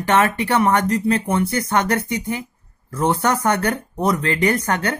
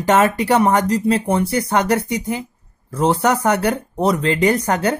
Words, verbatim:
Antarctica महाद्वीप में कौन से सागर स्थित हैं? रोसा सागर और वेडेल सागर